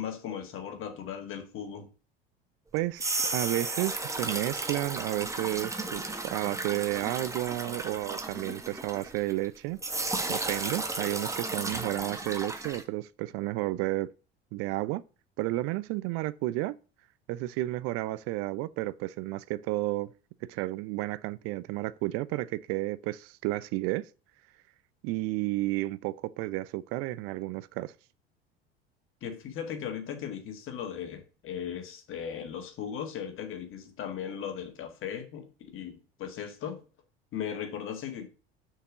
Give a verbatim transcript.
más como el sabor natural del jugo. Pues a veces se mezclan, a veces a base de agua o también pues a base de leche, depende. Hay unos que son mejor a base de leche, otros pues son mejor de, de agua. Por lo menos el de maracuyá, ese sí es mejor a base de agua, pero pues es más que todo echar buena cantidad de maracuyá para que quede pues la acidez y un poco pues de azúcar en algunos casos. Que fíjate que ahorita que dijiste lo de este, los jugos y ahorita que dijiste también lo del café y pues esto, me recordaste que